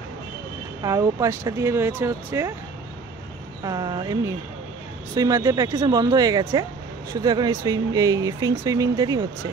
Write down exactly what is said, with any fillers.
আর ও পাশটা দিয়ে রয়েছে হচ্ছে এমনি সুইমারদের প্র্যাকটিস বন্ধ হয়ে গেছে, শুধু এখন এই সুইম এই ফিং সুইমিংদেরই হচ্ছে।